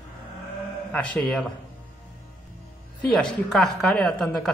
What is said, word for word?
Achei ela. Fih, acho que o Carcará tá andando com